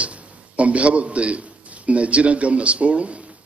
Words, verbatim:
On behalf of the Nigerian Governors Forum,